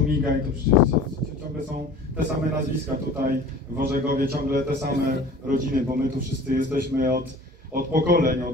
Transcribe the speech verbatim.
Migaj, to przecież ciągle są te same nazwiska tutaj w Orzegowie, ciągle te same rodziny, bo my tu wszyscy jesteśmy od, od pokoleń. Od